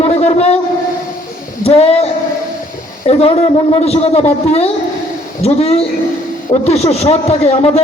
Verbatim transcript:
মনে করব যে এই ধরনের মন মানসিকতা বাদ দিয়ে যদি উদ্দেশ্য সৎ থাকে আমাদের